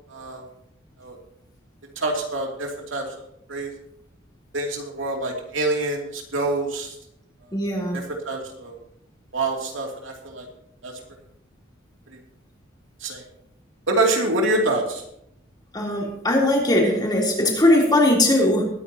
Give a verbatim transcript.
Um, you know, it talks about different types of crazy things in the world, like aliens, ghosts, uh, Yeah. different types of wild stuff, and I feel like that's pretty pretty insane. What about you? What are your thoughts? Um, I like it, and it's it's pretty funny too.